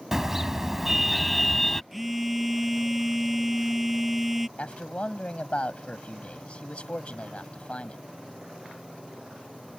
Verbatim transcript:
After wandering about for a few days, he was fortunate enough to find it.